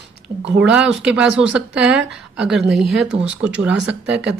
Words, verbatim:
घोड़ा उसके पास हो सकता है, अगर नहीं है तो उसको चुरा सकता है।